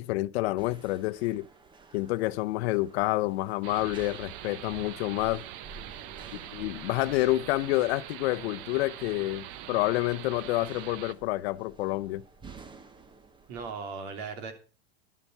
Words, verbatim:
diferente a la nuestra, es decir, siento que son más educados, más amables, respetan mucho más y vas a tener un cambio drástico de cultura que probablemente no te va a hacer volver por acá, por Colombia. No, la verdad,